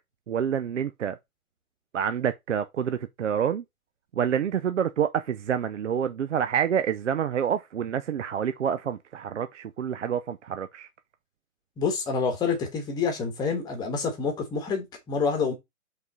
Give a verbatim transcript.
ولا ان انت عندك قدرة الطيران، ولا ان انت تقدر توقف الزمن، اللي هو تدوس على حاجة الزمن هيقف والناس اللي حواليك واقفة ما بتتحركش وكل حاجة واقفة ما بتتحركش. بص انا بختار التختيفي دي عشان فاهم ابقى مثلا في موقف محرج مره واحده